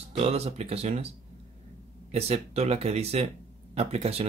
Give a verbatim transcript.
todas las aplicaciones, excepto la que dice aplicaciones